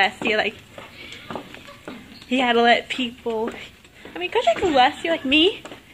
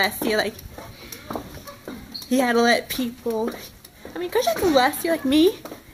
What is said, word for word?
I feel like you gotta let people, I mean, because you're Celestia like me,